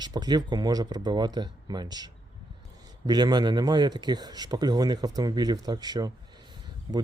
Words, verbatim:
шпаклівку може пробивати менше. Біля мене немає таких шпакльованих автомобілів, так що